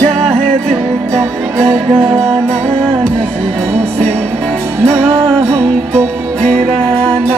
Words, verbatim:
क्या है दिल का लगाना नजरों से, ना हमको गिराना।